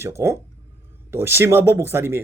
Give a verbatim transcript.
또 심화보 목사님이